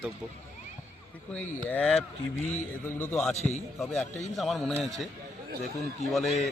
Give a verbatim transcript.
দেখুন এই app TV এগুলো তো আছেই, তবে একটা জিনিস আমার মনে হয়েছে, দেখুন কি বলে